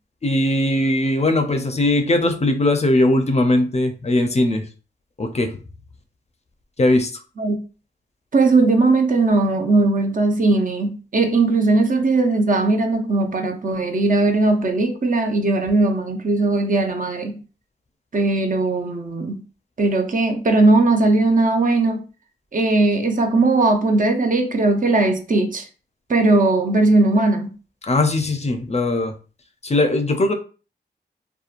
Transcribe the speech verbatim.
Y bueno, pues así, ¿qué otras películas se vio últimamente ahí en cines? ¿O qué? ¿Qué ha visto? Pues últimamente no, no he vuelto al cine. Eh, incluso en estos días estaba mirando como para poder ir a ver una película y llevar a mi mamá incluso el Día de la Madre. Pero, mm, pero qué, pero no, no ha salido nada bueno. Eh, está como a punto de salir, creo que la de Stitch, pero versión humana. Ah, sí, sí, sí. La, sí la- yo creo que